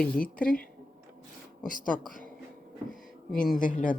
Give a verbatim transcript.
літри. Ось так він виглядає.